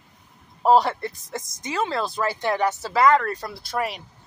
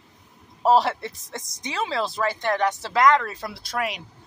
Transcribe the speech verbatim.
Oh, it's, it's steel mills right there. That's the battery from the train.